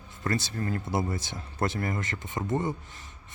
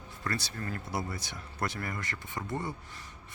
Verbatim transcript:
В принципі, мені подобається. Потім я його ще пофарбую.